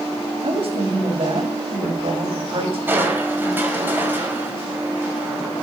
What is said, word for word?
I was thinking of that.